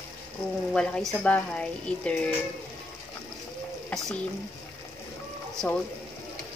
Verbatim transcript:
Kung wala kayo sa bahay, either asin, salt,